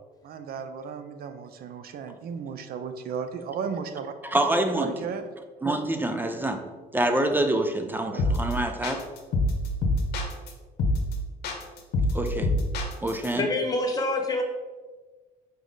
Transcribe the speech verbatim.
من دربارم میدم حسین حسین. این مجتبی تیاردی آقای مجتبی آقای مونتی مونتی جان عزیزم درباره دادی اوشن تموم شد. خانم عطر اوکی اوشن. ببین مجتبی